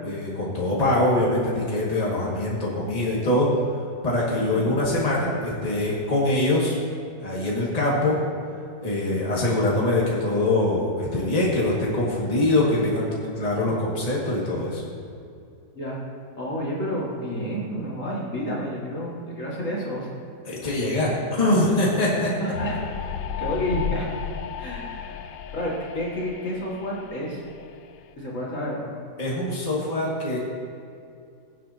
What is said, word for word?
eh, con todo pago, obviamente, tiquete, alojamiento, comida y todo, para que yo en una semana esté con ellos ahí en el campo, eh, asegurándome de que todo esté bien, que no estén confundidos, que tengan claro los conceptos y todo eso. Ya. Oye, pero bien, no, Juan, invítame, yo quiero, yo quiero hacer eso. Eche llegar. Qué bonito. Pero, ¿qué, qué, qué software es? Si se puede saber. Es un software que